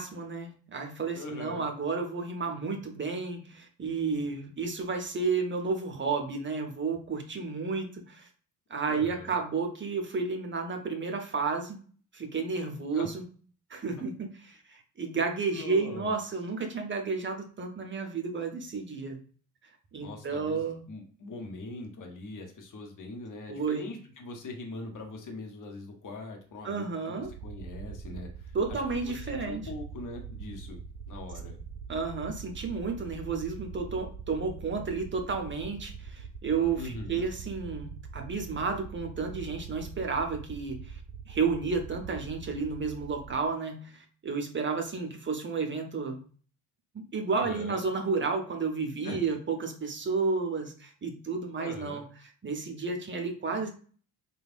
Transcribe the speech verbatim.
né? Aí falei assim, uhum. não, agora eu vou rimar muito bem e isso vai ser meu novo hobby, né? Eu vou curtir muito. Aí uhum. acabou que eu fui eliminado na primeira fase, fiquei nervoso e gaguejei. Uhum. Nossa, eu nunca tinha gaguejado tanto na minha vida igual desse dia. Nossa, talvez Então, um momento ali, as pessoas vendo, né, é foi. diferente do que você rimando pra você mesmo, às vezes no quarto, pra um amigo que você Aham, conhece, né. Acho que totalmente você sentiu um diferente. pouco, né, disso na hora. Aham, senti muito, o nervosismo to to tomou conta ali totalmente. Eu fiquei, Uhum. assim, abismado com o tanto de gente, não esperava que reunia tanta gente ali no mesmo local, né. Eu esperava, assim, que fosse um evento igual ali na Aham. zona rural, quando eu vivia, poucas pessoas e tudo, mas Aham. não. Nesse dia tinha ali quase